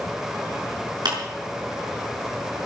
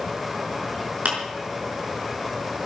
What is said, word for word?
(no speech)